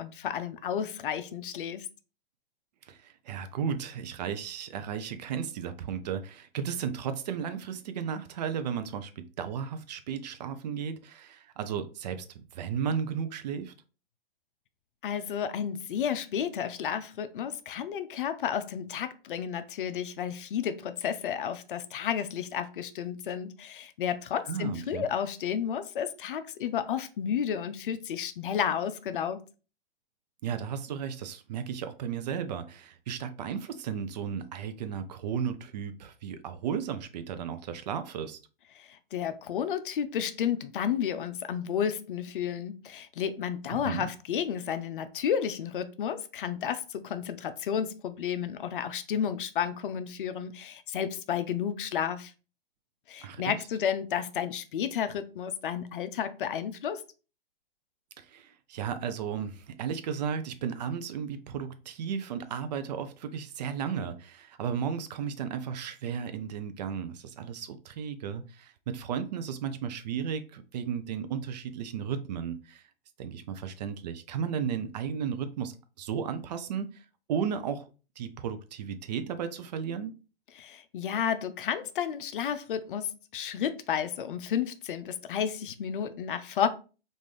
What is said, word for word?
Und vor allem ausreichend schläfst. Ja gut, ich reich erreiche keins dieser Punkte. Gibt es denn trotzdem langfristige Nachteile, wenn man zum Beispiel dauerhaft spät schlafen geht? Also selbst wenn man genug schläft? Also ein sehr später Schlafrhythmus kann den Körper aus dem Takt bringen natürlich, weil viele Prozesse auf das Tageslicht abgestimmt sind. Wer trotzdem Ah, früh okay. aufstehen muss, ist tagsüber oft müde und fühlt sich schneller ausgelaugt. Ja, da hast du recht, das merke ich auch bei mir selber. Wie stark beeinflusst denn so ein eigener Chronotyp, wie erholsam später dann auch der Schlaf ist? Der Chronotyp bestimmt, wann wir uns am wohlsten fühlen. Lebt man Mhm. dauerhaft gegen seinen natürlichen Rhythmus, kann das zu Konzentrationsproblemen oder auch Stimmungsschwankungen führen, selbst bei genug Schlaf. Ach Merkst du echt? denn, dass dein später Rhythmus deinen Alltag beeinflusst? Ja, also ehrlich gesagt, ich bin abends irgendwie produktiv und arbeite oft wirklich sehr lange. Aber morgens komme ich dann einfach schwer in den Gang. Es ist alles so träge. Mit Freunden ist es manchmal schwierig wegen den unterschiedlichen Rhythmen. Ist, denke ich mal, verständlich. Kann man denn den eigenen Rhythmus so anpassen, ohne auch die Produktivität dabei zu verlieren? Ja, du kannst deinen Schlafrhythmus schrittweise um fünfzehn bis dreißig Minuten nach vorn